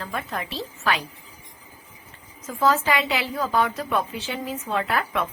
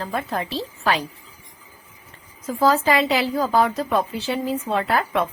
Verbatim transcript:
number thirty-five. So first I'll tell you about the profusion means what are profusion.